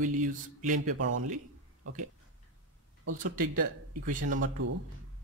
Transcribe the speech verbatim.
will use plain paper only. Okay, also take the equation number two.